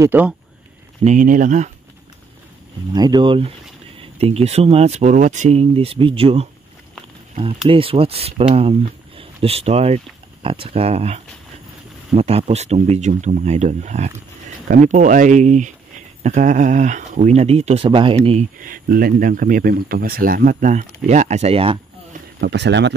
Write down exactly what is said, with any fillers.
Ito, hinahinay lang ha. Mga idol, thank you so much for watching this video. Uh, please watch from the start at saka matapos tong video to mga idol. At kami po ay naka-uwi na dito sa bahay ni Lendang. Kami ay magpapasalamat na. Ya, asaya. Magpasalamat